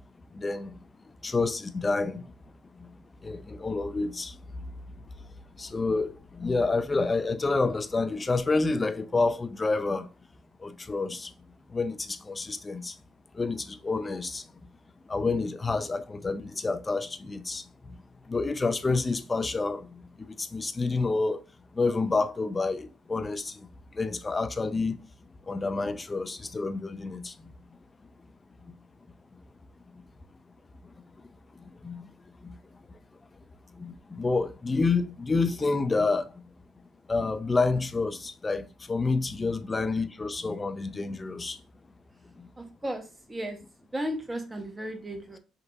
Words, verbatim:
then trust is dying in, in all of it. So yeah, I feel like I, I totally understand you. Transparency is like a powerful driver of trust when it is consistent, when it is honest, and when it has accountability attached to it. But if transparency is partial, if it's misleading or not even backed up by honesty, then it can actually undermine trust instead of building it. But do you do you think that uh, blind trust, like for me to just blindly trust someone, is dangerous? Of course, yes. Blind trust can be very dangerous.